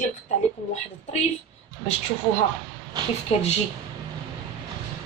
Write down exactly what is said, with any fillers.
نقطع لكم واحد الطريف باش تشوفوها كيف كتجي